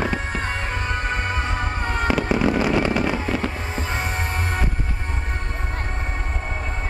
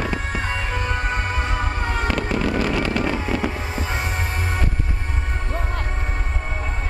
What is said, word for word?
(no speech)